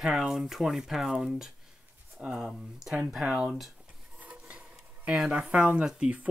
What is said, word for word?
pound, twenty pound, um, ten pound. And I found that the